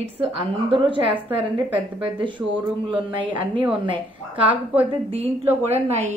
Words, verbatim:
Sweets అందరూ చేస్తారండి, పెద్ద పెద్ద షోరూమ్లు ఉన్నాయి, అన్నీ ఉన్నాయి. కాకపోతే దీంట్లో కూడా నా